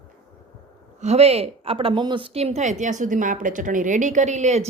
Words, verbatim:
હવે આપણા મોમોસ સ્ટીમ થાય ત્યાં સુધીમાં આપણે ચટણી રેડી કરી લે.